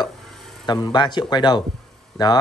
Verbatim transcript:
tầm ba triệu quay đầu đó.